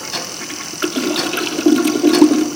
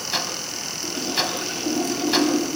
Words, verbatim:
(no speech)